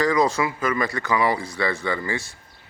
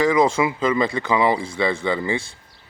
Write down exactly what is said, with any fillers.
Xeyir olsun, hörmətli kanal izləyicilərimiz.